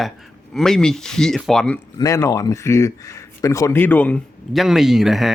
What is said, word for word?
ไม่มีคีย์ฟอนต์แน่นอนคือเป็นคนที่ดวงยั่งนีนะฮะ